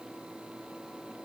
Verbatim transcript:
(no speech)